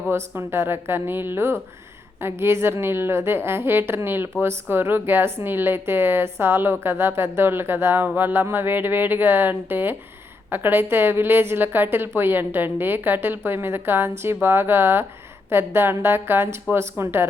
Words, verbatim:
పోసుకుంటారు అక్క నీళ్ళు, గీజర్ నీళ్ళు అదే హీటర్ నీళ్ళు పోసుకోరు. గ్యాస్ నీళ్ళు అయితే సాలవు కదా, పెద్దోళ్ళు కదా. వాళ్ళమ్మ వేడి వేడిగా అంటే అక్కడైతే విలేజ్లో కట్టెల పొయ్యి అంటండి, కట్టెల పొయ్యి మీద కాంచి బాగా పెద్ద అండా కాంచి పోసుకుంటారు.